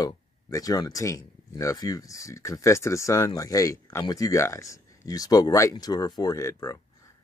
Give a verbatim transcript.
that you're on the team. You know, if you confess to the son, like, hey, I'm with you guys. You spoke right into her forehead, bro.